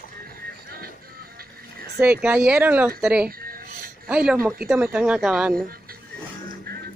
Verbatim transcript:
Se cayeron los tres. Ay, los mosquitos me están acabando.